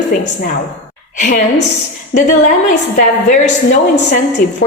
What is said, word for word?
things now. Hence, the dilemma is that there is no incentive for